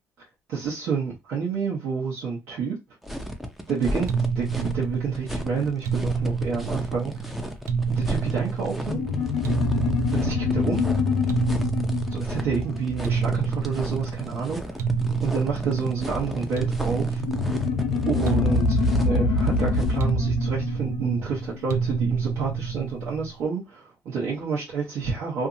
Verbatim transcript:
Das ist so ein Anime, wo so ein Typ, der beginnt, der, der beginnt richtig random, ich würde auch noch eher am Anfang. Der Typ geht einkaufen, plötzlich kippt er um, so als hätte er irgendwie einen Schlaganfall oder sowas, keine Ahnung. Und dann macht er so in so einer anderen Welt auf und äh, hat gar keinen Plan, muss sich zurechtfinden, trifft halt Leute, die ihm sympathisch sind und andersrum. Und dann irgendwann mal stellt sich heraus,